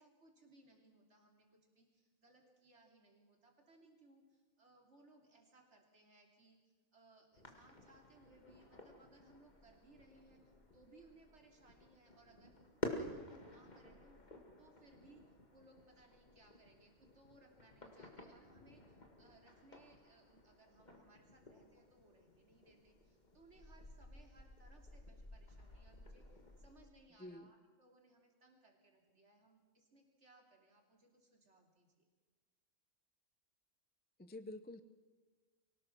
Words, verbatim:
कुछ भी नहीं होता, हमने कुछ भी गलत किया ही नहीं होता। पता नहीं क्यों अ, वो लोग ऐसा करते हैं कि अ, ना चाहते हुए भी मतलब अगर हम लोग कर भी रहे हैं, तो भी उन्हें परेशानी है और अगर वो अगर हम लोग ना करें तो तो फिर भी वो लोग पता नहीं क्या करेंगे। खुद तो वो रखना नहीं चाहते और हमें अ, रखने अ, उन अगर हम हमारे साथ रहते हैं तो वो रहने नहीं देते। तो उन्हें हर समय हर तरफ से पेश परेशानी और मुझे समझ नहीं आ जी। रहा, इन लोगों ने हमें तंग करके रख दिया है, हम इसमें क्या करें? आप मुझे कुछ सुझाव दीजिए। जी, बिल्कुल।